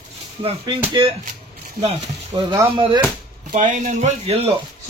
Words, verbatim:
Pink, Ramar, பயன் yellow.